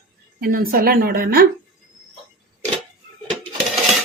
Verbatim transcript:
ಇನ್ನೊಂದು ಸಲ ನೋಡೋಣ.